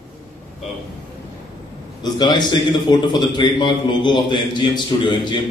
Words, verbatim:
Um, this guy is taking the photo for the trademark logo of the M G M studio, M G M